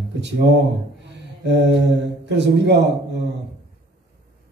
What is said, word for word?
그렇지요. 에, 그래서 우리가 어,